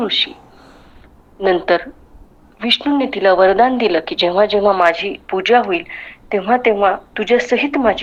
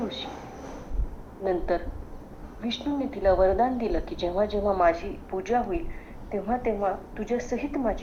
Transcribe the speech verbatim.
ऋषी. नंतर विष्णूने तिला वरदान दिलं की जेव्हा जेव्हा माझी पूजा होईल तेव्हा तेव्हा तुझ्या सहित माझी